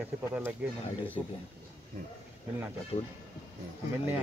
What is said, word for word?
कैसे पता लग गया मिलना चाहते मिलने